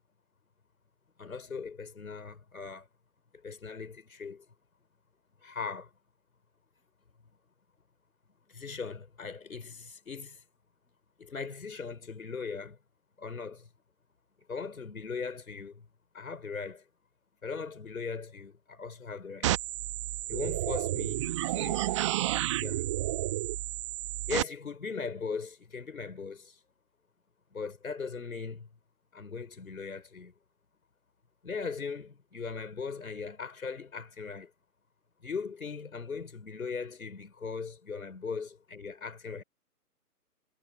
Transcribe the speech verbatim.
and also a personal uh, a personality trait. How decision I it's it's it's my decision to be loyal or not. If I want to be loyal to you, I have the right. If I don't want to be loyal to you, I also have the right. You won't force me to. Yeah. Yes, you could be my boss. You can be my boss, but that doesn't mean I'm going to be loyal to you. Let's assume you are my boss and you are actually acting right. Do you think I'm going to be loyal to you because you are my boss and you are acting right?